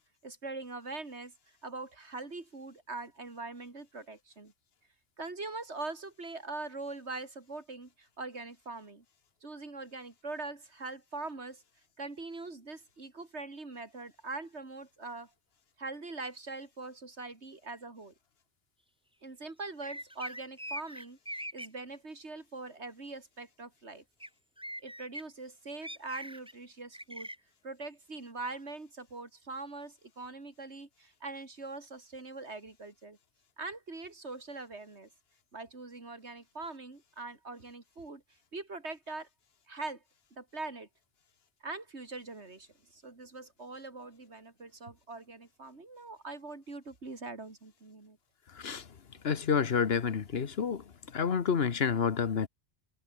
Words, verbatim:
spreading awareness about healthy food and environmental protection. Consumers also play a role by supporting organic farming. Choosing organic products help farmers continues this eco-friendly method and promotes a healthy lifestyle for society as a whole. In simple words, organic farming is beneficial for every aspect of life. It produces safe and nutritious food, protects the environment, supports farmers economically, and ensures sustainable agriculture, and creates social awareness. By choosing organic farming and organic food, we protect our health, the planet, and future generations. So, this was all about the benefits of organic farming. Now, I want you to please add on something in it. Uh, sure, sure, definitely. So I want to mention about the